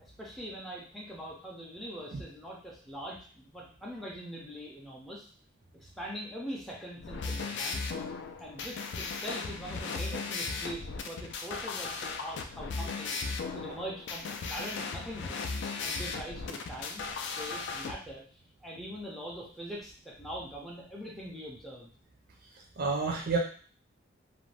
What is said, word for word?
especially when I think about how the universe is not just large, but unimaginably enormous, expanding every second since the Big Bang. And this itself is one of the greatest mysteries, because it forces us to ask how something could emerge from apparent nothingness and give rise to time, space, matter, and even the laws of physics that now govern everything we observe. Uh, yeah,